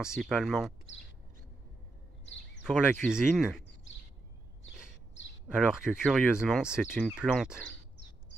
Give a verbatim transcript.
principalement pour la cuisine, alors que curieusement c'est une plante